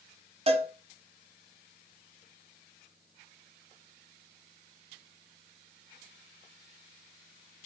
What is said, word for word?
(no speech)